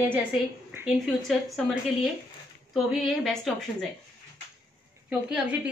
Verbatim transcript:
जैसे in future summer के लिए, तो भी ये बेस्ट ऑप्शन है, क्योंकि अब ये